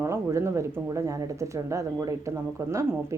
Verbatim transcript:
ഉഴുന്ന് പരിപ്പും കൂടെ ഞാൻ എടുത്തിട്ടുണ്ട്. അതും കൂടെ ഇട്ട് നമുക്കൊന്ന് മൂപ്പി